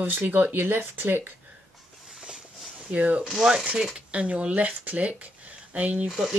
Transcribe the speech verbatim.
Obviously got your left click, your right click and your left click, and you've got the